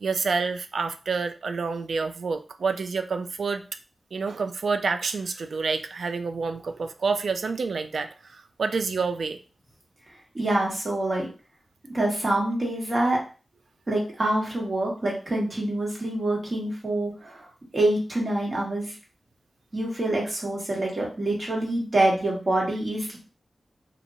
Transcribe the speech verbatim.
yourself after a long day of work? What is your comfort, you know, comfort actions to do, like having a warm cup of coffee or something like that? What is your way? Yeah, so like the some days are like after work, like continuously working for eight to nine hours, you feel exhausted, like you're literally dead. Your body is